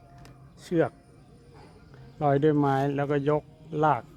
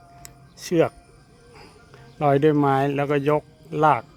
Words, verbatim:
เชือกลอยด้วยไม้แล้วก็ยกลาก